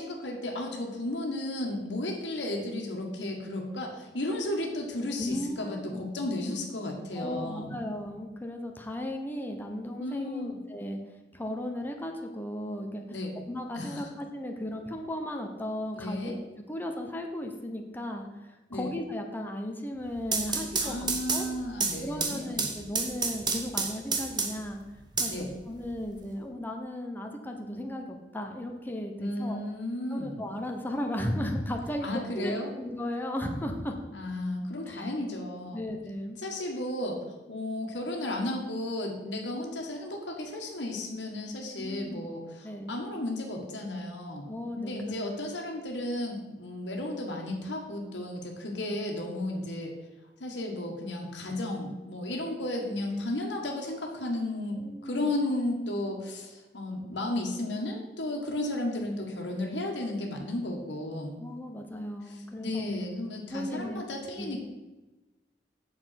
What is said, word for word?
생각할 때 '아 저 부모는 뭐 했길래 애들이 저렇게 그럴까?' 이런 소리 또 들을 수 있을까 봐 또 음. 걱정되셨을 것 어 같아요. 맞아요. 그래서 다행히 남동생이 음. 이제 결혼을 해 가지고 이게 네. 엄마가 생각하시는 그런 평범한 어떤 가족을 네. 꾸려서 살고 있으니까 거기서 네. 약간 안심을 하신 것 같고 아 그러면은 네. 이제 "너는 계속 안 할 생각이냐?" 그래서 네. 저는 이제 "어 나는 아직까지도 생각이 없다." 이렇게 돼서 "그러면 너 음. 알아서 살아라." 갑자기 또 아 그래요? 친해지는 거예요. 아 그럼 다행이죠. 네네. 사실 뭐 어 결혼을 안 하고 내가 혼자서 행복하게 살 수만 있으면은 사실 음 뭐 네. 아무런 문제가 없잖아요. 어 근데 네. 인제 어떤 그렇죠. 사람들은 음 외로움도 많이 타고 또 이제 그게 너무 인제 사실 뭐 그냥 가정 뭐 이런 거에 그냥 당연하다고 생각하는 그런 또 어 마음이 있으면은 또 그런 사람들은 또 결혼을 해야 되는 게 맞는 거고. 어 맞아요. 그래서 네. 그러면 다 사람마다 틀리니